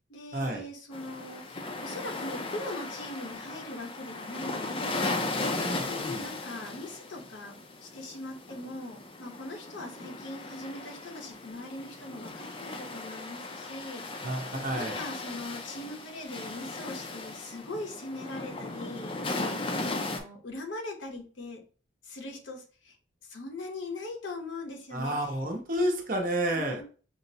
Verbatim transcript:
はい。で、その、おそらくプロのチームに入るわけではないので、本当になんかミスとかしてしまっても、まあ、この人は最近始めた人だしって周りの人も分かってると思いますし、は例えばい。そのチームプレーでミスをしてすごい責められたり、あの恨まれたりってする人そんなにいないと思うんですよね。ああ、ほんとですかね。